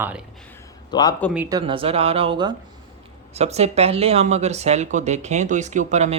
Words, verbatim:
आ रहे हैं। तो आपको मीटर नज़र आ रहा होगा। सबसे पहले हम अगर सेल को देखें तो इसके ऊपर हमें